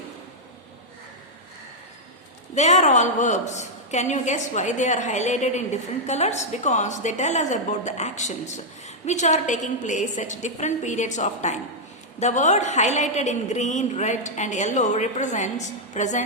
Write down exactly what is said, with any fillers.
They are all verbs. Can you guess why they are highlighted in different colors? Because they tell us about the actions which are taking place at different periods of time. The word highlighted in green, red and yellow represents present